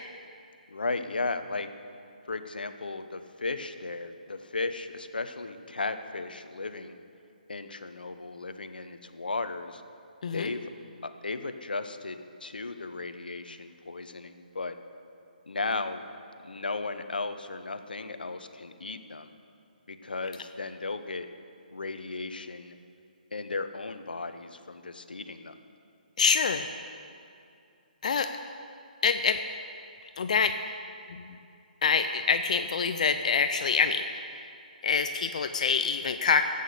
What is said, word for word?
Right, yeah, like, for example, the fish there, the fish, especially catfish living in Chernobyl, living in its waters, Mhm. they've uh, they've adjusted to the radiation poisoning, but now no one else or nothing else can eat them because then they'll get radiation in their own bodies from just eating them. Sure. Uh, and, and that I I can't believe that actually. I mean, as people would say, even cock